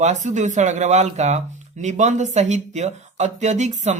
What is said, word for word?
Vasudev sir Agarwal का निबंध साहित्य अत्यधिक